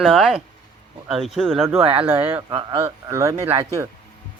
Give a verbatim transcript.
เลยเอ่ยชื่อแล้วด้วยอะไรเออเลยไม่รายชื่อ